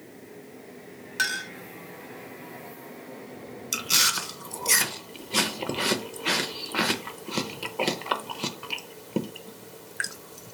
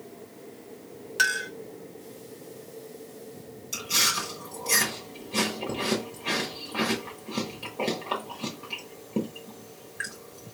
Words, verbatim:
(no speech)